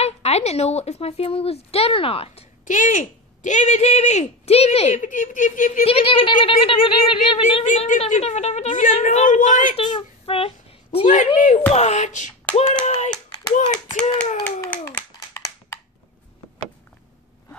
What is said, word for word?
I didn't know if my family was dead or not. T V! T V! T V! T V! T V! You know what? Let me watch what I want to!